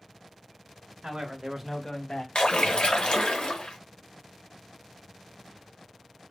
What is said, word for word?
However, there was no going back.